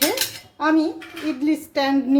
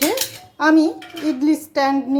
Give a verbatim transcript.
আমি ইডলি স্ট্যান্ড